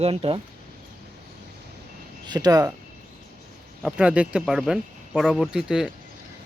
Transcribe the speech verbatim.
বাগানটা সেটা আপনারা দেখতে পারবেন পরবর্তীতে।